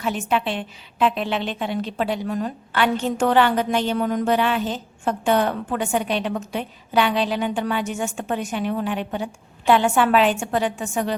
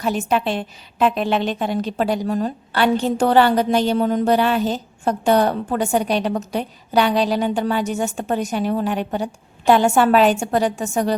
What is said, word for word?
खालीच टाकाय टाकायला लागले कारण की पडेल म्हणून. आणखीन तो रांगत नाही आहे म्हणून बरं आहे, फक्त पुढं सरकायला बघतोय. रांगायला नंतर माझी जास्त परेशानी होणार आहे परत. त्याला सांभाळायचं परत सगळं